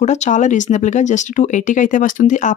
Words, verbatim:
కూడా చాలా రీజనబుల్గా జస్ట్ టూ ఎయిటీకి అయితే వస్తుంది. ఆ